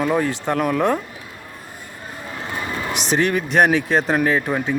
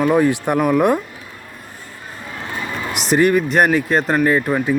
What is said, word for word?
ఈ స్థలంలో శ్రీ విద్యా నికేతన్ అనేటువంటి